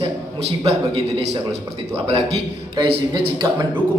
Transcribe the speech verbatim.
musibah bagi Indonesia kalau seperti itu, apalagi rezimnya jika mendukung